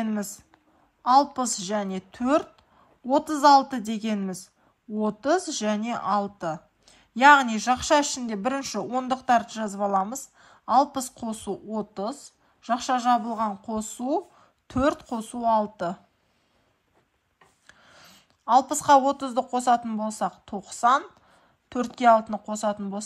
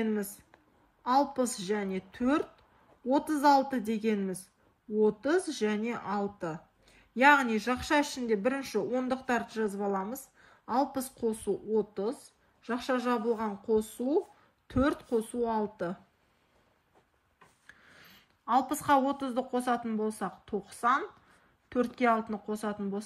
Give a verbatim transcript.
алпыс және төрт, отыз алты дегеніміз отыз және алты. Яғни жақша ішінде бірінші ондықтарды жазып аламыз. алпыс қосу отыз, жақша жабылған қосу төрт қосу алты. алпысқа отызды қосатын болсақ тоқсан, төртке алтыны қосатын болсақ